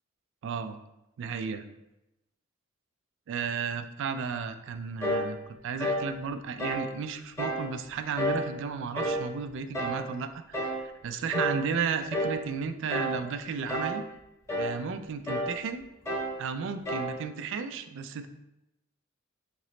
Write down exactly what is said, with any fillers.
آه، دي حقيقة. آه بتاع ده كان آه كنت عايز احكي لك برضه، آه، يعني مش مش موقف، بس حاجة عندنا في الجامعة، معرفش موجودة في بقية الجامعات ولا لأ. بس احنا عندنا فكرة ان انت لو داخل العملي آه ممكن تمتحن، او ممكن ما تمتحنش بس